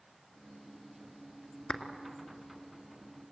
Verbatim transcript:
(no speech)